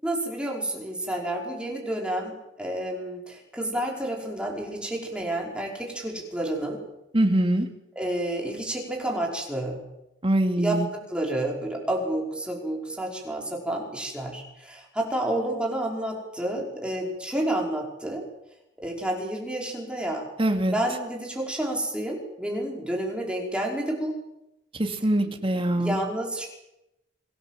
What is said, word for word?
Nasıl biliyor musun İlsenler? Bu yeni dönem, emm, kızlar tarafından ilgi çekmeyen erkek çocuklarının, Hı hı. eee, ilgi çekmek amaçlı Ay. yaptıkları böyle abuk sabuk, saçma sapan işler. Hatta oğlum bana anlattı. Eee, şöyle anlattı, eee, kendi yirmi yaşında ya, Evet. "Ben" dedi, "çok şanslıyım. Benim dönemime denk gelmedi bu." Kesinlikle ya. Yalnız ş